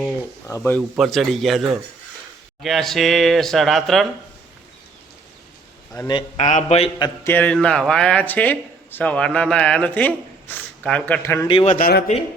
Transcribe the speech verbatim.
આ ભાઈ ઉપર ચડી ગયા જો ગયા છે સાડા ત્રણ અને આ ભાઈ અત્યારે નાહવાયા છે સવારના નાહ્યા નથી કારણ કે ઠંડી વધારે હતી